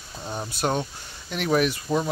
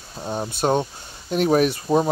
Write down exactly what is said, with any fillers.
Um, so anyways, where my